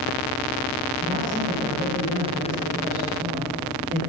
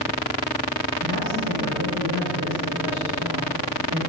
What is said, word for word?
Grazie per aver avviato questa conversazione.